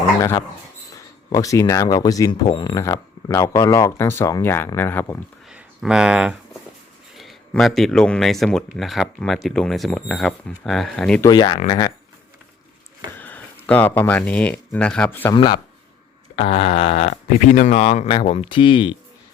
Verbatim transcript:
นะครับวัคซีนน้ำกับวัคซีนผงนะครับเราก็ลอกทั้งสองอย่างนะครับผมมามาติดลงในสมุดนะครับมาติดลงในสมุดนะครับอ่าอันนี้ตัวอย่างนะฮะก็ประมาณนี้นะครับสำหรับอ่าพี่ๆน้องๆนะครับผมที่